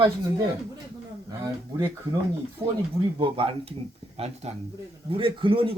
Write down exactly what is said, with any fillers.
하시는데 아, 물의 근원이 수원이 물이 뭐 많긴 많지도 않은데 물의 근원이